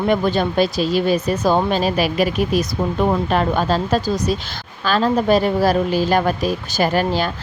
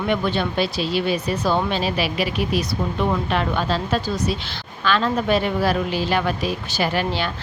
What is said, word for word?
సౌమ్య భుజంపై చెయ్యి వేసి సౌమ్యని దగ్గరికి తీసుకుంటూ ఉంటాడు. అదంతా చూసి ఆనంద భైరవి గారు, లీలావతి, శరణ్య